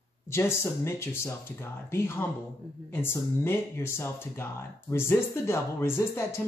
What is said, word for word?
Just submit yourself to God. Be humble mm-hmm. and submit yourself to God. Resist the devil. Resist that temptation.